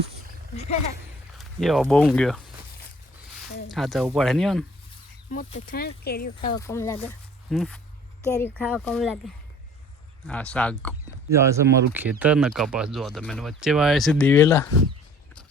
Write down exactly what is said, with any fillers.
એવો બહુ ગયો હા તો પડે નહીં હું તો કેરી ખાવા કમ લાગે હમ કેરી ખાવા કમ લાગે આ શાક જાય છે મારું ખેતર ને કપાસ જો તમે વચ્ચે વાવે છે દિવેલા